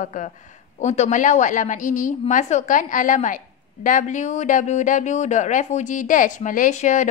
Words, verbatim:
Untuk melawat laman ini, masukkan alamat w w w dot refugee dash malaysia